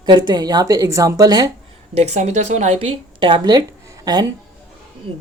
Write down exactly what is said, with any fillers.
करते हैं। यहाँ पे एग्जांपल है डेक्सामेथासोन आईपी टैबलेट एंड